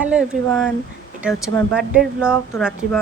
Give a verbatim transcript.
Hello everyone, এটা হচ্ছে আমার বার্থডের ব্লগ। তো রাত্রি